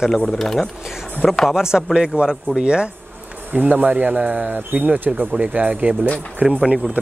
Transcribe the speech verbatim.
மெத்தடில் கொடுத்துருக்காங்க. அப்புறம் பவர் சப்ளைக்கு வரக்கூடிய இந்த மாதிரியான பின் வச்சுருக்கக்கூடிய கேபிள் க்ரிம் பண்ணி கொடுத்துருக்காங்க.